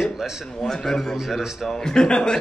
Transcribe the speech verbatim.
Lesson one of Rosetta Stone.